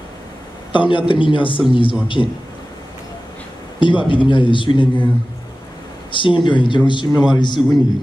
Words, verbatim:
Tamia Temia Sunnis or Pin. Viva Pigmia, Swinning, seeing your Jerusalem is winning.